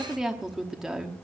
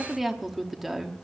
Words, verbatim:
For the apples with the dough.